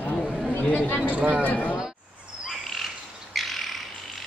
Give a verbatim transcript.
Gini.